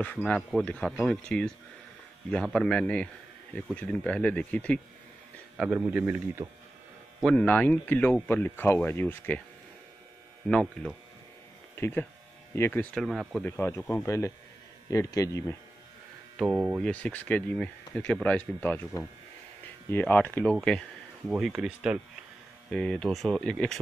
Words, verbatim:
मैं आपको दिखाता हूँ एक चीज़, यहाँ पर मैंने एक कुछ दिन पहले देखी थी, अगर मुझे मिल गई तो। वो नाइन किलो ऊपर लिखा हुआ है जी, उसके नौ किलो। ठीक है, ये क्रिस्टल मैं आपको दिखा चुका हूँ पहले एट के जी में, तो ये सिक्स के जी में इसके प्राइस भी बता चुका हूँ। ये आठ किलो के वही क्रिस्टल दो सौ एक सौ